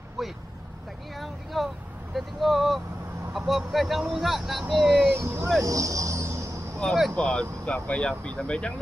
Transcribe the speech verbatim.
Weh, tak ni yang tengok. Kita tengok apa-apa kadang lu tak nak ambil insurans. Apa susah payah pergi sampai jam